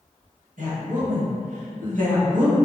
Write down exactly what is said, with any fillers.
That woman, that woman